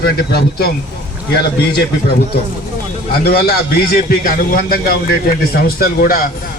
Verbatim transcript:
ప్రభుత్వం ఇవాళ బీజేపీ ప్రభుత్వం. అందువల్ల బీజేపీకి అనుబంధంగా ఉండేటువంటి సంస్థలు కూడా